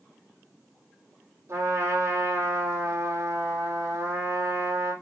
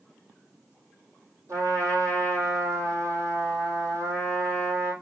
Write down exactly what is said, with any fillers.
(no speech)